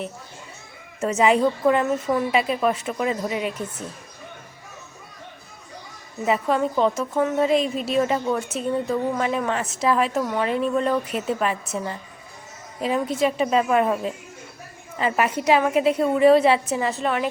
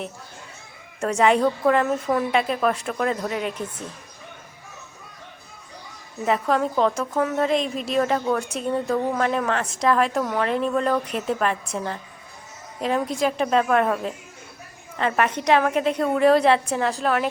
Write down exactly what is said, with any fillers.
তো যাই হোক করে আমি ফোনটাকে কষ্ট করে ধরে রেখেছি। দেখো আমি কতক্ষণ ধরে এই ভিডিওটা করছি, কিন্তু তবু মানে মাছটা হয়তো মরেনি বলে ও খেতে পাচ্ছে না, এরকম কিছু একটা ব্যাপার হবে। আর পাখিটা আমাকে দেখে উড়েও যাচ্ছে না, আসলে অনেক